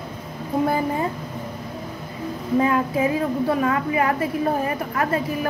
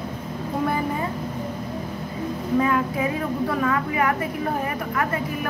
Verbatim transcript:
मैंने मैं कैरी रो गुदो नाप लियो आधा किलो है तो आधा किलो